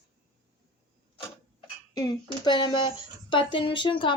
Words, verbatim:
இப்போ நம்ம பத்து நிமிஷம் கம்